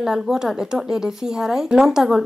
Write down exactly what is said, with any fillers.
lal botol be todde de fi harai lontagol